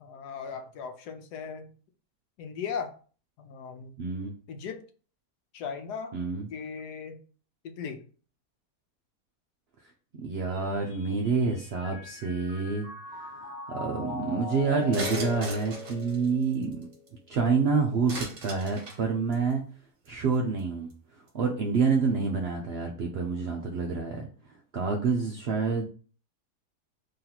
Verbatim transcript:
और आपके ऑप्शंस है इंडिया, इजिप्ट, चाइना के इटली। यार मेरे हिसाब से आ, मुझे यार लग रहा है कि चाइना हो सकता है, पर मैं श्योर नहीं हूँ। और इंडिया ने तो नहीं बनाया था यार पेपर, मुझे जहाँ तक लग रहा है। कागज़ शायद